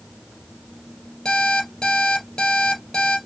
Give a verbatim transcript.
(no speech)